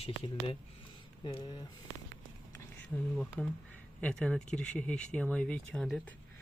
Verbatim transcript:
şekilde. Ee, şöyle bakın. Ethernet girişi H D M I ve iki adet